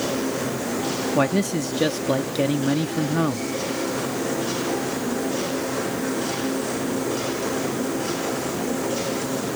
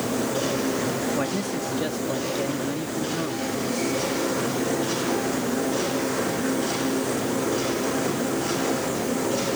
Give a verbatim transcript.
Why, this is just like getting money from home.